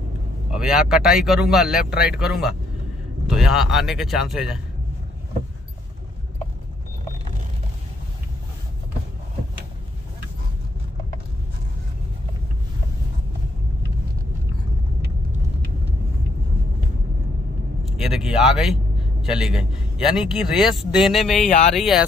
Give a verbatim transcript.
अब यहाँ कटाई करूंगा, लेफ्ट राइट करूंगा तो यहाँ आने के चांसेज हैं। ये देखिए आ गई, चली गई, यानी कि रेस देने में ही आ रही है।